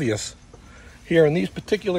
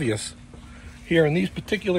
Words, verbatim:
here in these particular